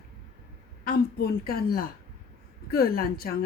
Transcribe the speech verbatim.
ampunkanlah kelancangan